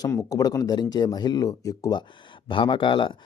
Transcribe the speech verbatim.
ముక్కుబడుకుని ధరించే మహిళలు ఎక్కువ. భామకాల